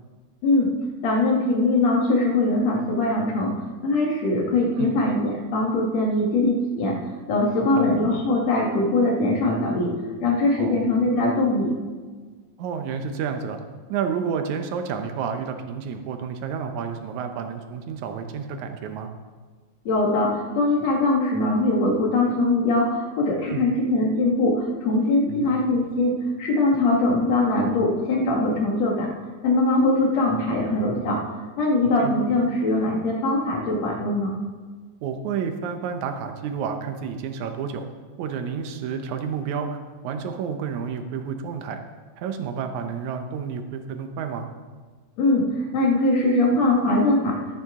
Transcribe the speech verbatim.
嗯，早念频率呢，确实会影响习惯养成。刚开始可以频繁一点，帮助建立积极体验。等习惯稳定后，再逐步的减少奖励，让知识变成内在动力。哦，原来是这样子的。那如果减少奖励后啊，遇到瓶颈或动力下降的话，有什么办法能重新找回坚持的感觉吗？有的动力下降时呢，可以回顾当时的目标，或者看看之前的进步，重新激发信心，适当调整目标难度，先找回成就感，再慢慢恢复状态也很有效。那你遇到 OK，瓶颈时，有哪些方法最管用呢？我会翻翻打卡记录啊，看自己坚持了多久，或者临时调节目标，完成后更容易恢复状态。还有什么办法能让动力恢复得更快吗？嗯，那你可以试试换环境法，